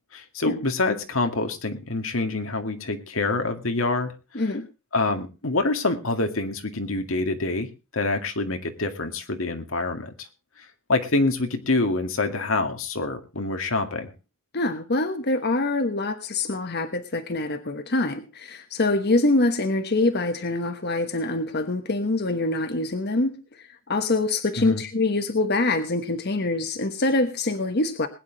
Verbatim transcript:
So, besides composting and changing how we take care of the yard, Mhm. um, what are some other things we can do day to day that actually make a difference for the environment? Like things we could do inside the house or when we're shopping. Ah, well, there are lots of small habits that can add up over time. So, using less energy by turning off lights and unplugging things when you're not using them. Also, switching to Mhm. reusable bags and containers instead of single use plastic.